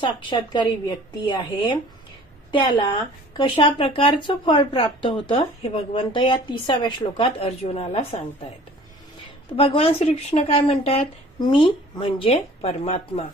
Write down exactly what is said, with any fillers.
साक्षात्कारी व्यक्ती आहे त्याला कशा प्रकारचं फळ प्राप्त होतं हे भगवंत या तिसाव्या श्लोकात अर्जुनाला सांगतायत. तर भगवान श्रीकृष्ण काय म्हणतात, मी म्हणजे परमात्मा.